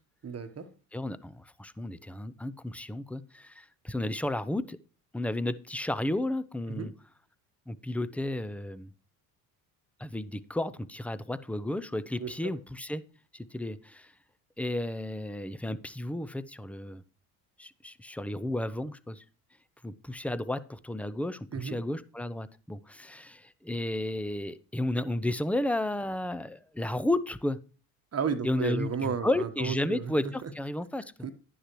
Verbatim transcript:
D'accord. Et on a on franchement, on était in inconscients, quoi. Parce qu'on allait sur la route, on avait notre petit chariot là Mmh qu'on mh. on pilotait, hem avec des cordes, on tirait à droite ou à gauche ou avec les Bien pieds, on sûr. poussait. C'était les et heu, il y avait un pivot, au fait, sur le su su sur les roues avant, je sais pas si faut pousser à droite pour tourner à gauche, on Mmh poussait à mh. gauche pour aller à droite. Bon et et on a on descendait la la route, quoi Ah oui, et donc on ouais, il a y avait eu du vraiment un bol un et danger, jamais de heu voiture qui arrive en face, quoi. mmh.